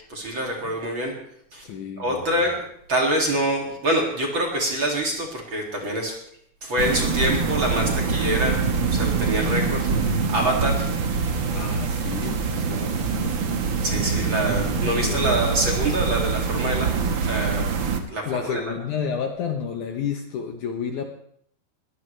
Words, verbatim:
Pues sí, la recuerdo muy bien. Sí. Otra, tal vez no, bueno, yo creo que sí la has visto porque también es, fue en su tiempo la más taquillera, o sea, tenía el récord. Avatar. Sí, sí, la, ¿no viste la segunda, la de la forma de la... La, la, La forma de la... segunda de Avatar no la he visto. Yo vi la